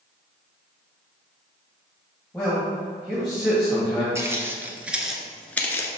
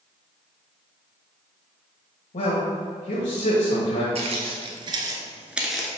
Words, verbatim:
Well, he'll sit sometimes.